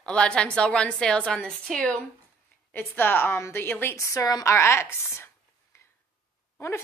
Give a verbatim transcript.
A lot of times they'll run sales on this too. It's the um, the Elite Serum R X.